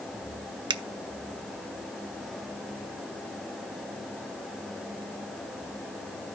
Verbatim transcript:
(no speech)